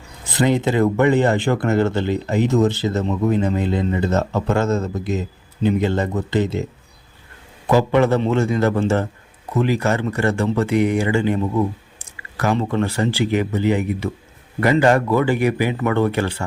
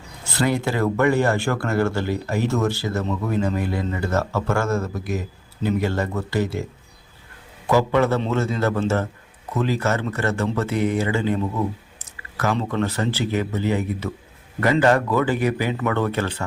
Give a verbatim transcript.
ಸ್ನೇಹಿತರೆ, ಹುಬ್ಬಳ್ಳಿಯ ಅಶೋಕನಗರದಲ್ಲಿ ಐದು ವರ್ಷದ ಮಗುವಿನ ಮೇಲೆ ನಡೆದ ಅಪರಾಧದ ಬಗ್ಗೆ ನಿಮಗೆಲ್ಲ ಗೊತ್ತೇ ಇದೆ. ಕೊಪ್ಪಳದ ಮೂಲದಿಂದ ಬಂದ ಕೂಲಿ ಕಾರ್ಮಿಕರ ದಂಪತಿಯ ಎರಡನೇ ಮಗು ಕಾಮುಕನ ಸಂಚಿಗೆ ಬಲಿಯಾಗಿದ್ದು, ಗಂಡ ಗೋಡೆಗೆ ಪೇಂಟ್ ಮಾಡುವ ಕೆಲಸ,